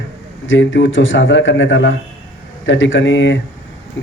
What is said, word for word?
जयंती उत्सव साजरा करण्यात आला. त्या ठिकाणी